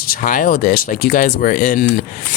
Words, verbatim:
childish. Like, you guys were in